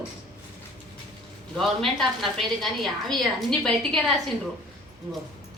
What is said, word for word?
Government of నా పేరు కానీ అవి అన్ని బయటికే రాసిండ్రు.